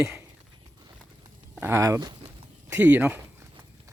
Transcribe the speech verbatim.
อ่าที่เนาะ